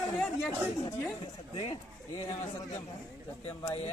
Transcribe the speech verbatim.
Reaction दीजिए। ये है सत्यम सत्यम भाई है।